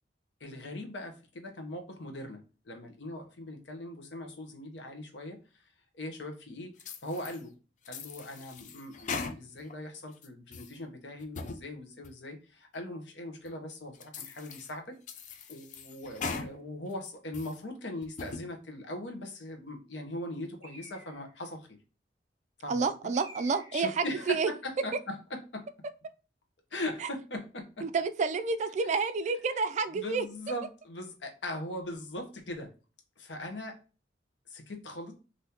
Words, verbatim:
الغريب بقى في كده كان موقف موديرنا، لمّا لقينا واقفين بنتكلم وسمع صوت زميلي عالي شوية، إيه يا شباب في إيه؟ فهو قال له، قال له: "أنا م إزاي ده يحصل في الpresentation بتاعي وإزاي، وإزاي، وإزاي؟" قال له: "ما فيش أي مشكلة بس هو بصراحة كان حابب يساعدك و وهو الص المفروض كان يستأذنك الأول بس م يعني هو نيته كويسة فما حصل خير." فاهمة الله، قصدي؟ الله، الله، إيه يا حاج في إيه؟ أنت بتسلّمني تسليم أهالي ليه كده يا حاج في إيه؟ بالضبط، بالض أ هو بالضبط كده. فأنا سكِتّ خالص